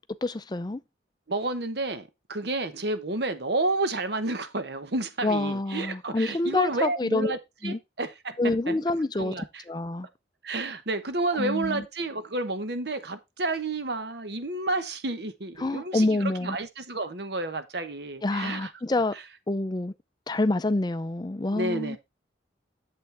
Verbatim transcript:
어떠셨어요? 먹었는데 그게 제 몸에 너무 잘 맞는 거예요 홍삼이. 와. 아니 이걸 왜 손발차고 이런 음 몰랐지? 네 홍삼이죠 그동안. 진짜. 네. 그동안은 왜 아. 몰랐지? 막 그걸 먹는데 갑자기 막 입맛이 어머, 음식이 그렇게 어머. 맛있을 수가 없는 거예요 갑자기. 야 진짜 오 잘 맞았네요. 와. 네네.